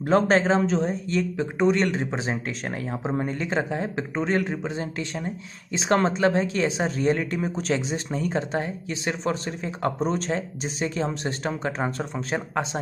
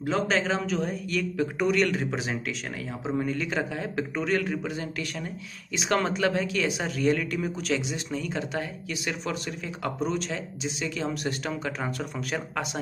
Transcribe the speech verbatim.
Block diagram जो है ये एक पिक्टोरियल रिप्रेजेंटेशन है। यहाँ पर मैंने लिख रखा है पिक्टोरियल रिप्रेजेंटेशन है। इसका मतलब है कि ऐसा रियलिटी में कुछ एग्जिस्ट नहीं करता है, ये सिर्फ और सिर्फ एक अप्रोच है जिससे कि हम सिस्टम का ट्रांसफर फंक्शन आसानी